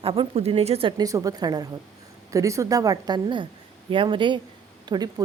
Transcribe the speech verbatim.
आपण पुदिन्याच्या चटणीसोबत खाणार आहोत. तरीसुद्धा वाटताना यामध्ये थोडी